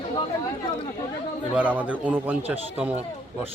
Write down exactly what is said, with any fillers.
এবার আমাদের ঊনপঞ্চাশতম বর্ষ।